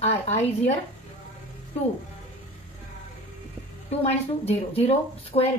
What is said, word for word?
I. I is here two. two minus two, zero. zero square